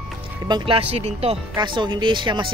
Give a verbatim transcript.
Ibang klase din to, kaso hindi siya mas